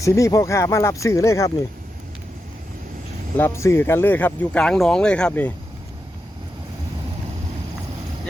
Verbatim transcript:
สิมีพ่อค้ามารับซื้อเลยครับนี่รับซื้อกันเลยครับอยู่กลางหนองเลยครับนี่